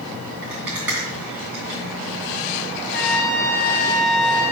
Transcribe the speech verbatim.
(no speech)